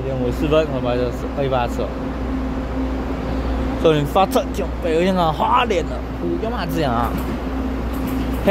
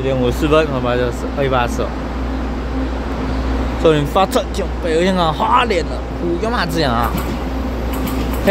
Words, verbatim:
九点五十四分，我们就是二一八次哦。终于发车就北河香港花莲了，五个马子呀！